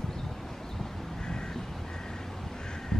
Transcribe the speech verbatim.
(no speech)